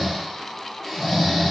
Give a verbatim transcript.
(no speech)